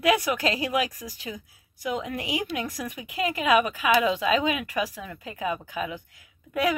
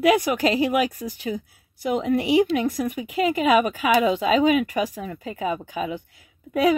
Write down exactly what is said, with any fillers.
That's okay. He likes this too. So in the evening, since we can't get avocados, I wouldn't trust them to pick avocados. But they have